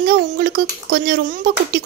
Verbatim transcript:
இங்கே உங்களுக்கு கொஞ்சம் ரொம்ப குட்டி